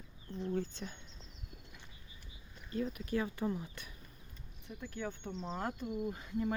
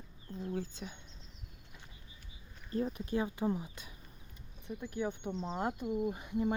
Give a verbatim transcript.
вулиця. І отакий автомат. Це такий автомат у Німеччині.